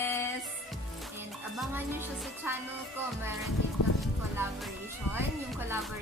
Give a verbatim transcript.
And abangan nyo siya sa channel ko. Meron din kami collaboration. Yung collaboration